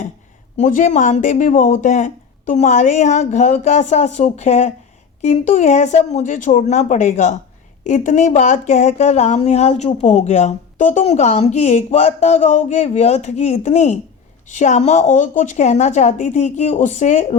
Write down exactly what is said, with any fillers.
मुझे मानते भी बहुत हैं। तुम्हारे यहाँ घर का सा सुख है, किंतु यह सब मुझे छोड़ना पड़ेगा। इतनी बात कहकर रामनिहाल चुप हो गया। तो तुम काम की एक बात ना कहोगे, व्यर्थ की इतनी? श्यामा और कुछ कहना चाहती थी कि उससे